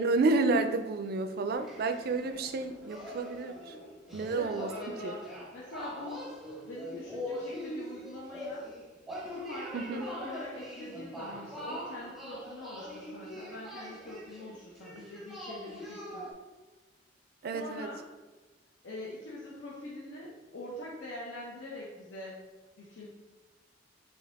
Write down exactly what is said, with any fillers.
önerilerde bulunuyor falan. Belki öyle bir şey yapılabilir. Neden olmasın ki? Ya mesela bu benim düşündüğüm şekilde bir uygulamaya bir Hı farklı hı. profiller eklediğin zaman işte o kendi profilini oluştursun mesela. Ben kendi profilimi oluştursam, izlediğim şeyleri girsem. Evet, evet. Sonra e, ikimizin profilini ortak değerlendirerek bize bir film